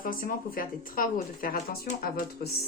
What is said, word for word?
forcément pour faire des travaux, de faire attention à votre